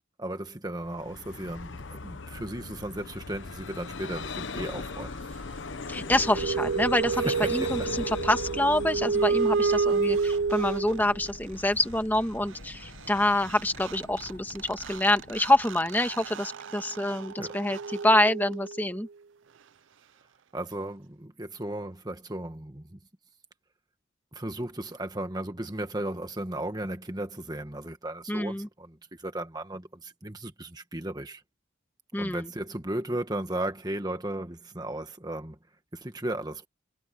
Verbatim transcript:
Aber das sieht ja danach aus, dass sie dann für sie ist es dann selbstverständlich, sie wird dann später bestimmt eh aufräumen. Das hoffe ich halt, ne? Weil das habe ich bei ihm so 'n bisschen verpasst, glaube ich. Also, bei ihm habe ich das irgendwie bei meinem Sohn, da habe ich das eben selbst übernommen und da habe ich, glaube ich, auch so 'n bisschen draus gelernt. Ich hoffe mal, ne? Ich hoffe, das das, ähm das Ja. behält sie bei, werden wir sehen. Also, jetzt so vielleicht so versucht es einfach mal so 'n bisschen mehr vielleicht aus aus den Augen deiner Kinder zu sehen, also deines Sohns Mhm. und wie gesagt, dein Mann und und nimmst es 'n bisschen spielerisch. Und wenn's Mhm. dir zu blöd wird, dann sag: „Hey Leute, wie sieht's denn aus? Ähm, es liegt schon wieder alles